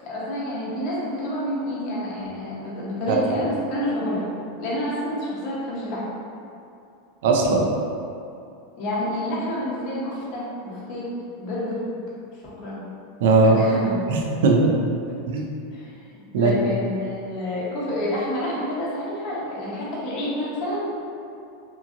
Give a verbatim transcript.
مثلًا يعني في ناس بتطلبها من إيدي أنا يعني بط بطريقتي أنا، بس أنا مش باكلها، لإن أنا أصلًا شخصية ما بتحبش اللحمة. يعني اللحمة بالنسبة لي كفتة، بوفتيك، برجر، شكرًا، اه. استرجعوا. لا. لكن كف لحمة، لحمة كده صحيحة لك لكن حتى في العيد نفسها